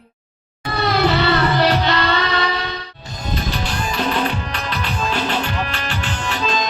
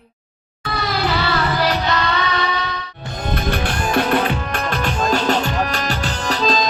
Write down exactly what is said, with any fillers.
(no speech)